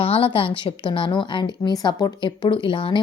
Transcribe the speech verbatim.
చాలా థ్యాంక్స్ చెప్తున్నాను. And me support ఎప్పుడు ఇలానే